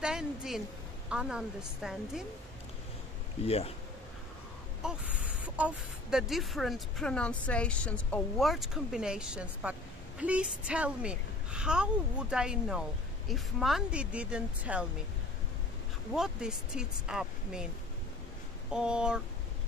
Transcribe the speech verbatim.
standing ununderstanding? Yeah. Of, of the different pronunciations or word combinations, but please tell me, how would I know if Mandy didn't tell me what this tits up mean, or